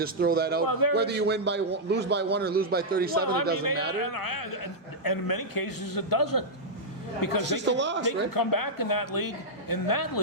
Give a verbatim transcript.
Just throw that out. Well, whether you win by lose by one or lose by thirty-seven, well, it doesn't mean, matter. And, and, and in many cases, it doesn't, because it's they, just can, a loss, they right? can come back in that league. In that league.